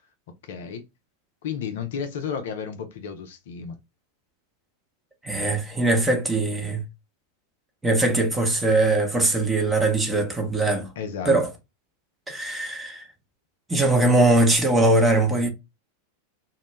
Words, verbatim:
Ok? Quindi non ti resta solo che avere un po' più di autostima. Eh, in effetti, in effetti è forse, forse lì è la radice del problema. Esatto. Però diciamo che mo ci devo lavorare un po' di